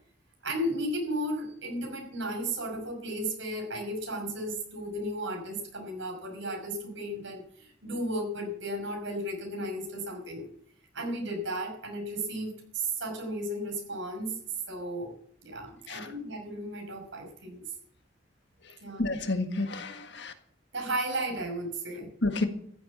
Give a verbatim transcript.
and make it more intimate, nice sort of a place where I give chances to the new artist coming up or the artist who paint and do work, but they are not well recognized or something. And we did that, and it received such amazing response. So yeah, I think that will be my top five things. Yeah, That's very good. the highlight I would say. Okay.